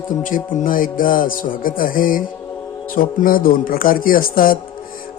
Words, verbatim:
तुमचे पुन्हा एकदा स्वागत आहे. स्वप्न दोन प्रकारची असतात.